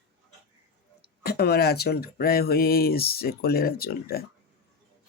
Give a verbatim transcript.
আমার আঁচলটা প্রায় হয়েই এসছে, কোলের আঁচলটা।